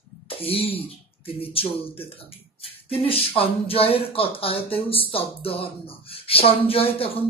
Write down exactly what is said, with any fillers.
ধীর তিনি চলতে থাকেন। তিনি সঞ্জয়ের কথাতেও স্তব্ধ হন না। সঞ্জয় তখন